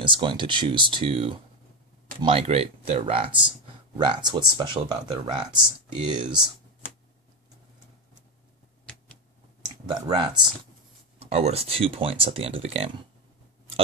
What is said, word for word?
is going to choose to migrate their rats. Rats, what's special about their rats is that rats are worth two points at the end of the game.